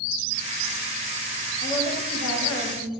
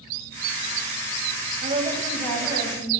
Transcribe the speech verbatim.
Hello, taxi driver.